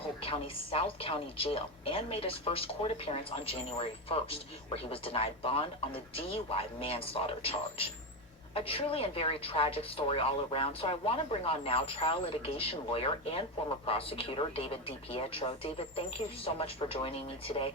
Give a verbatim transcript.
Hope County South County Jail and made his first court appearance on January first, where he was denied bond on the D U I manslaughter charge. A truly and very tragic story all around, so I want to bring on now trial litigation lawyer and former prosecutor David DiPietro. David, thank you so much for joining me today.